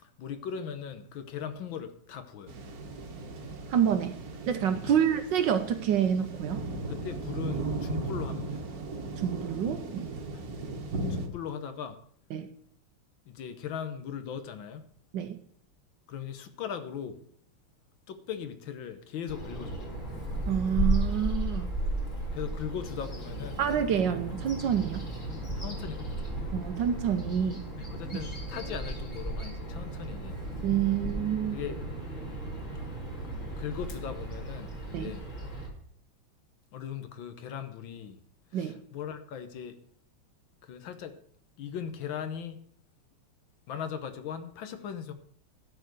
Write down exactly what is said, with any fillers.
물이 끓으면은 그 계란 푼 거를 다 부어요. 한 번에. 근데 잠깐 불 세게 어떻게 해놓고요? 그때 불은 중불로 하면 돼요. 중불로? 중불로 하다가 네. 이제 계란 물을 넣었잖아요. 네. 그럼 이제 숟가락으로 뚝배기 밑에를 계속 긁어줘요. 아. 계속 긁어주다 보면은 빠르게요? 아니면 천천히요? 천천히 긁어줘요. 어, 천천히. 어쨌든 타지 않을 정도로만 이제 천천히 이제 음. 이게 긁어주다 보면은 네. 이제 어느 정도 그 계란 물이 네. 뭐랄까 이제 그 살짝 익은 계란이 많아져가지고 한 팔십 퍼센트 정도